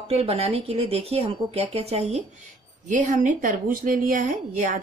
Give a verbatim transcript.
Cocktail बनाने के लिए देखिए हमको क्या क्या चाहिए। ये हमने तरबूज ले लिया है, ये आधा